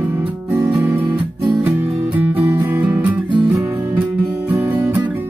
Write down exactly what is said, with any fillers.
(no speech)